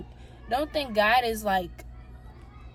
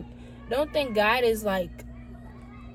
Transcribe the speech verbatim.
Don't think God is like